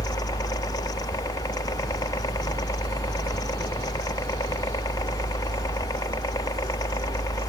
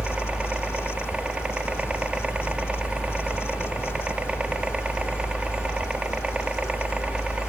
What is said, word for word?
(no speech)